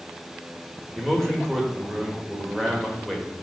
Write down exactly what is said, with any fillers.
He motioned towards the room where Ram must wait.